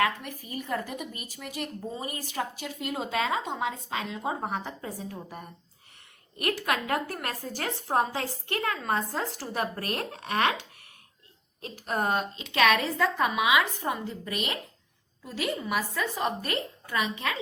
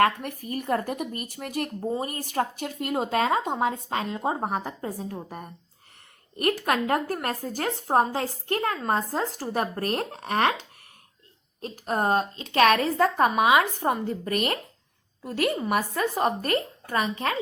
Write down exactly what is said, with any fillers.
Back में feel करते हैं तो बीच में जो एक बोनी स्ट्रक्चर फील होता है ना, तो हमारे स्पाइनल कॉर्ड वहां तक प्रेजेंट होता है. It conduct the messages from the skin and muscles to the brain and it it carries the commands from the brain to the muscles of the trunk and